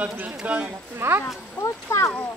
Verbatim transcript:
מה? עוד פעם.